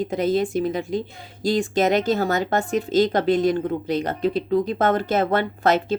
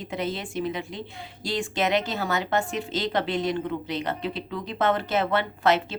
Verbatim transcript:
की तरह ही है। सिमिलरली ये इस कह रहा है कि हमारे पास सिर्फ एक अबेलियन ग्रुप रहेगा क्योंकि टू की पावर क्या है वन, फाइव की